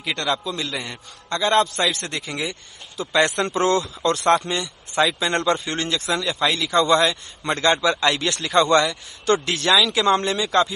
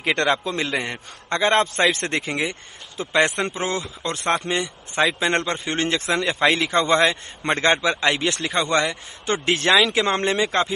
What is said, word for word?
Indicator आपको मिल रहे हैं। अगर आप साइड से देखेंगे तो पैशन प्रो और साथ में साइड पैनल पर फ्यूल इंजेक्शन एफ आई लिखा हुआ है, मडगार्ड पर आई बी एस लिखा हुआ है। तो डिजाइन के मामले में काफी